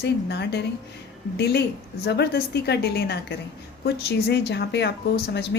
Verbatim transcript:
से ना डरें, डिले, ज़बरदस्ती का डिले ना करें। कुछ चीज़ें जहाँ पे आपको समझ में